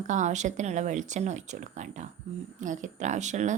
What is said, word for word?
നമുക്ക് ആവശ്യത്തിനുള്ള വെളിച്ചെണ്ണ ഒഴിച്ചു കൊടുക്കാം കേട്ടോ. നിങ്ങൾക്ക് ഇത്ര ആവശ്യമുള്ള